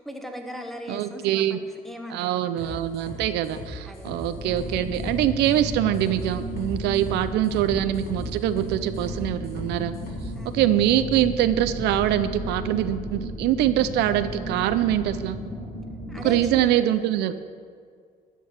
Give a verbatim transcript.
మిగతా దగ్గర అల్లరి చేస్తాం. ఓకే. Cinema parties ఏమంతలేదు. అవును. అవును. అంతే గదా! అదే. ఓకే. ఓకే అండి. అంటే ఇంకేమిష్టమండి మీకు? ఇంకా ఈ పాటలను చూడగానే మీకు మొదటగా గుర్తొచ్చే పర్సన్ ఎవరైనా ఉన్నారా? ఓకే. మీకు ఇంత ఇంట్రెస్ట్ రావడానికి పాటల మీద ఇంత ఇంత ఇంత ఇంట్రెస్ట్ రావడానికి కారణం ఏంటసల? ఒక అదే రీజన్ చిన్ అనేది ఉంటుంది గదా!